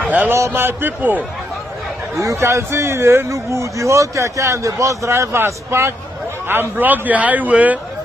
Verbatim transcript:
Hello, my people. You can see in Enugu, the whole keke and the bus drivers park and block the highway